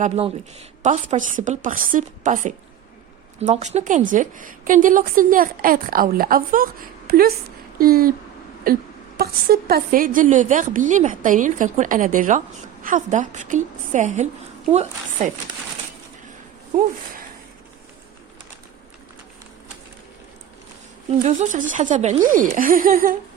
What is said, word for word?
بالانجلي past participle participe passé. دونك شنو كندير كندير l'auxiliaire être اولا avoir plus le participe passé ديال لو فيرب اللي معطيني كنكون انا ديجا حافظه بشكل سهل وبسيط. اوف ندوزو حتى شي حاجه تابعني